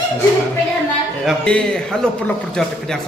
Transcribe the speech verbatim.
Halo, perlu perjalanan. Halo,